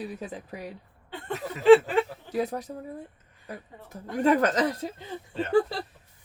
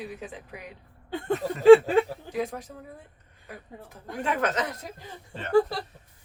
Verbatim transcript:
because I prayed. Do you guys watch The Wonderland? Or, we talk about that. Yeah.